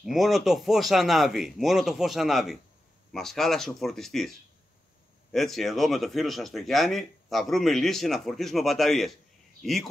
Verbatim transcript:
Μόνο το φως ανάβει. Μόνο το φως ανάβει. Μας χάλασε ο φορτιστής. Έτσι, εδώ με το φίλο σας το Γιάννη θα βρούμε λύση να φορτίσουμε μπαταρίες.